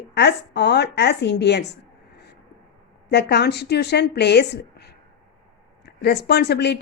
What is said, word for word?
us all as Indians. The Constitution placed responsibility